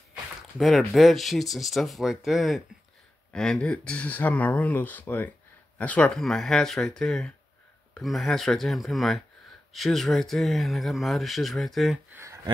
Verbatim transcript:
better bed sheets and stuff like that. And it, this is how my room looks like. That's where I put my hats right there. Put my hats right there and put my shoes right there. And I got my other shoes right there.